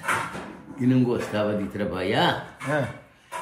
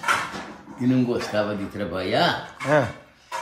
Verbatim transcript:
Ginunggo sekali di Surabaya. Eh.